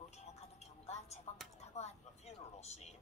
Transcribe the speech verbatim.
계약하는 경우가 제법 많다고 하니